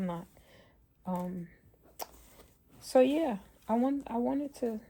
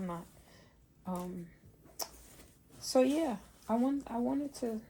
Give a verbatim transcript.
I'm not. Um, so yeah, I want I wanted to